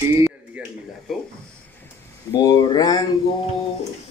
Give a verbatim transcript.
Digan mi dato, Borango